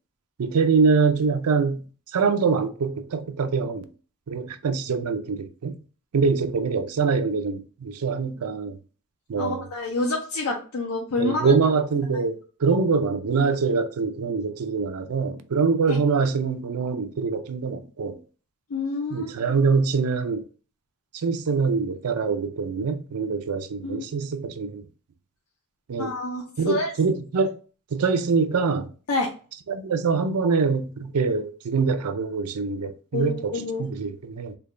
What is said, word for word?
이태리는 좀 약간 사람도 많고 복닥복닥해요. 그리고 약간 지저분한 느낌도 있고. 근데 이제 거기는 역사나 이런 게 좀 우수하니까 어, 뭐 맞아요. 유적지 같은 거 볼만한 로마 같은 거 그런 거 많아. 문화재 같은 그런 유적지들이 많아서 그런 걸 네. 선호하시는 분은 이태리가 좀 더 많고 음. 자연 경치는 스위스는 못 따라오기 때문에 그런 걸 좋아하시는 분은 음. 스위스가 좀 네. 아, 둘이, 둘이 붙어, 붙어 있으니까 네. 시간 내서 한 번에 그렇게 두 군데 다 보고 오시는 게 더 추천드리긴 해요.